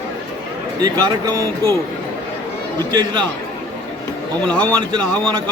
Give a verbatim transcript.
ఈ కార్యక్రమంకు విచ్చేసిన మమ్మల్ని ఆహ్వానించిన ఆహ్వాన